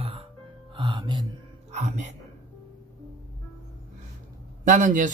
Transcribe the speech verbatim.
아멘, 아멘. 나는 예수